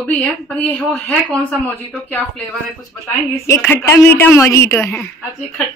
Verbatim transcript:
भी है, पर ये हो है कौन सा मोजीटो, क्या फ्लेवर है, कुछ बताएंगे? ये खट्टा मीठा मोजीटो है। अच्छा, ये